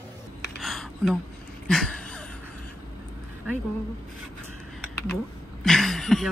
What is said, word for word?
너 아이고 뭐?